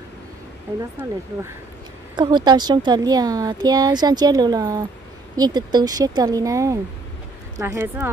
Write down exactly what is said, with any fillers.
Đây nó sao lệch luôn. Có hút tao xong thật liền, thì sang chia luôn là nhìn từ từ xếp cả đi nè. Là hết rồi.